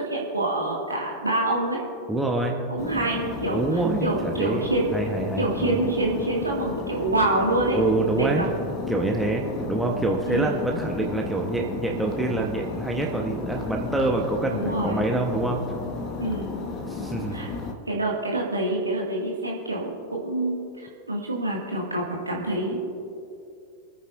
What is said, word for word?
thể của cả ba ông đấy. Đúng rồi. Cũng hay, kiểu đúng rồi, kiểu, kiểu khiến, hay hay hay. Kiểu khiến khiến khiến cho một kiểu wow luôn ấy. Ừ đúng đấy. Kiểu như thế, đúng không? Kiểu thế là vẫn khẳng định là kiểu nhện nhện đầu tiên là nhện hay nhất, còn gì đã bắn tơ mà có cần phải có máy đâu, đúng không? Ừ. cái đợt cái đợt đấy cái đợt đấy đi xem kiểu cũng nói chung là kiểu cảm cảm thấy